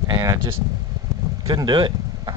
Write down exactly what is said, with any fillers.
and I just couldn't do it.